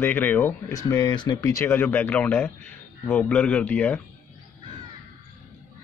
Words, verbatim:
देख रहे हो इसमें इसने पीछे का जो बैकग्राउंड है वो ब्लर कर दिया है।